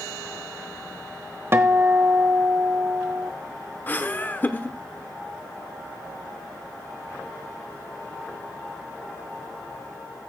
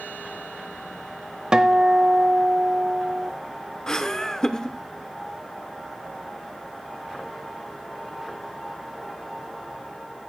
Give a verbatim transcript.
(no speech)